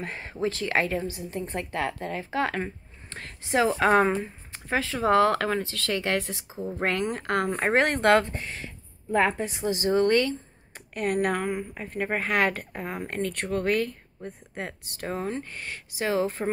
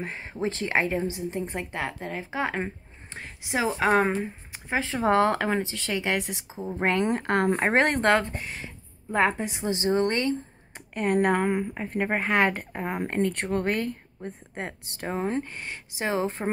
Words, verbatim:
witchy items and things like that that I've gotten. So, um, first of all, I wanted to show you guys this cool ring. Um, I really love lapis lazuli, and um, I've never had um, any jewelry with that stone. So for